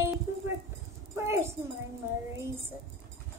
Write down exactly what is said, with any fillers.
Where's my Marisa?